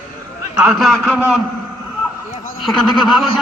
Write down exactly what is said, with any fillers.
তার যে আক্রমণ সেখান থেকে ভালো